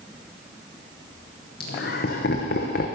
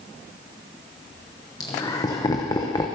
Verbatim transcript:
(no speech)